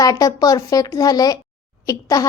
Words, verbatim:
Batter perfect झालंय. एक दहा